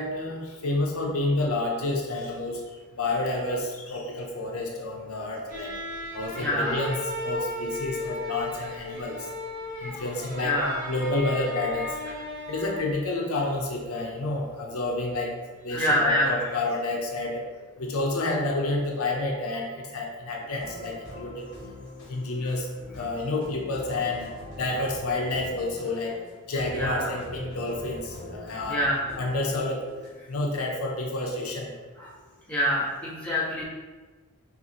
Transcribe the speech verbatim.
uh, famous for being the largest and the most biodiverse tropical forest on the earth, like housing Yeah, millions of species of plants and animals, influencing like yeah, global weather patterns. It is a critical carbon sink, uh, you know, absorbing like vast yeah, amount yeah, of carbon dioxide, which also help regulate the climate and its ha- inhabitants, like including indigenous, uh, you know, peoples and diverse wildlife also, like jaguars yeah, and pink dolphins uh, are yeah, under some, you know, threat for deforestation. yeah, exactly.